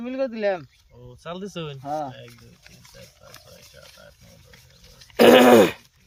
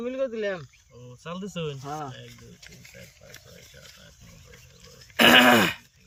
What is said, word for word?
মিল করে দিলাম ও চাল দিছুন হ্যাঁ এক দুই তিন চার পাঁচ ছয় সাত আট নয়